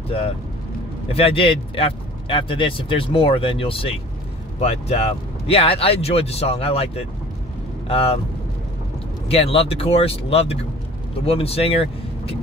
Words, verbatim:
Uh, if I did, after, after this, if there's more, then you'll see. But, uh, yeah, I, I enjoyed the song. I liked it. Um, again, loved the chorus, loved the, the woman singer.